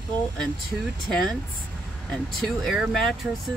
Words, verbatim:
and two tents and two air mattresses.